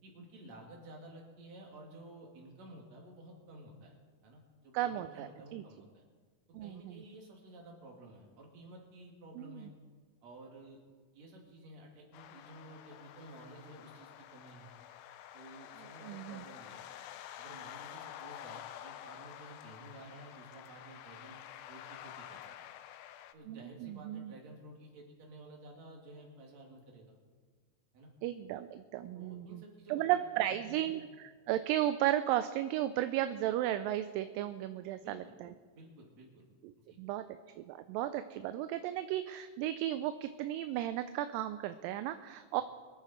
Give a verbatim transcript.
कि उनकी लागत ज़्यादा लगती है और जो इनकम होता है वो बहुत कम होता है, है ना? जो कम होता प्रोडक्शन है। होता है वो जी, कम जी। होता है। तो कहीं हुँ, न हुँ। कहीं ये सबसे ज़्यादा प्रॉब्लम है और कीमत की प्रॉब्लम है हुँ। और ये सब चीज़ें हैं, टेक्निक जो टेक्निकल नॉलेज है उस चीज़ की कमी है। तो सबसे बड़ी हुँ, हुँ। प्रॉब्लम ये है। अगर मान लीजिए सपोज़ दैट एक आदमी जो है गेहूँ उगा रहा है और दूसरा आदमी ड्रैगन फ्रूट की खेती कर रहा है। तो हुँ, ज़ाहिर-सी हुँ, बात है हुँ। ड्रैगन फ्रूट की खेती करने वाला ज़्यादा जो है पैसा अर्न करेगा, है ना? एकदम, एकदम। तो हुँ, इन हुँ। सब चीज़ों तो को मतलब देखते हुए प्राइज़िंग अ, के ऊपर कॉस्टिंग के ऊपर भी आप ज़रूर एडवाइस देते होंगे, मुझे ऐसा बिल्कुल, लगता है। बिल्कुल, बिल्कुल। जी, बहुत अच्छी बात, बहुत अच्छी बात। वो कहते हैं ना कि देखिए वो कितनी मेहनत का काम करता है ना और